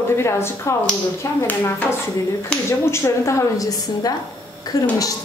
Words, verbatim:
Burada birazcık kavrulurken ben hemen fasulyeleri kıracağım. Uçlarını daha öncesinden kırmıştım.